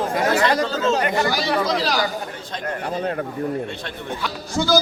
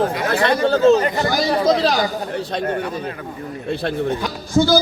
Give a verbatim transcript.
শাহিন কবিরা এই শাহিন কবিরা এই শাহিন কবিরা